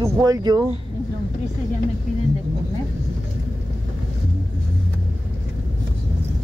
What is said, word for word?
Igual yo. Mis lombrices ya me piden de comer.